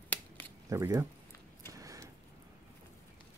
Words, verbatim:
There we go.